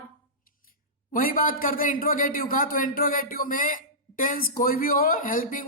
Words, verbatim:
वही बात करते हैं इंट्रोगेटिव का, तो इंट्रोगेटिव में टेंस कोई भी हो, हेल्पिंग